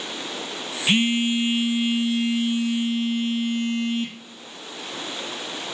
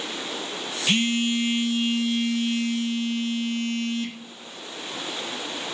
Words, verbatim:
(no speech)